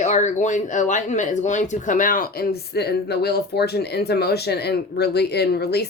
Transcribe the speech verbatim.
are going, enlightenment is going to come out and, and the Wheel of Fortune into motion and, rele- and release